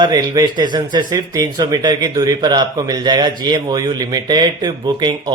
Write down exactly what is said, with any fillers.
railway station से सिर्फ तीन सौ मीटर की दूरी पर आपको मिल जाएगा जीएमओयू लिमिटेड बुकिंग